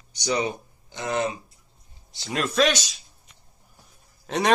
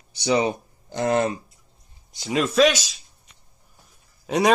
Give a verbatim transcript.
So, um, some new fish in there.